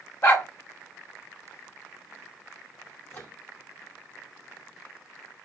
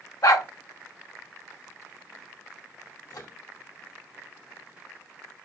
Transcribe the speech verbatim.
(no speech)